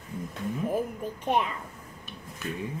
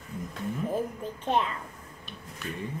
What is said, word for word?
Mm-hmm. And the cow. Okay.